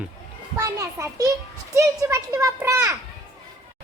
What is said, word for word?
पाण्यासाठी स्टीलची बाटली वापरा.